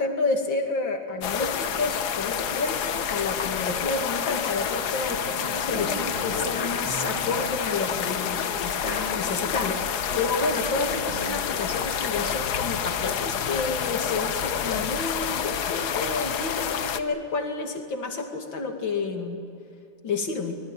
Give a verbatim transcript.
tratando de ser agnósticos a la tecnología humana para tratar de soluciones que sean más acorde a lo que están necesitando. Pero bueno, todas estas aplicaciones que ya son como paquetes que se usan como muy, hay que ver cuál es el que más se ajusta a lo que le sirve.